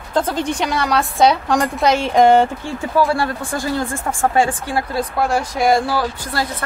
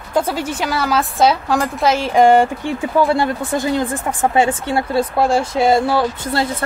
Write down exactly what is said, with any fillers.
To, co widzicie na masce, mamy tutaj e, taki typowy na wyposażeniu zestaw saperski, na który składa się, no przyznajcie sobie,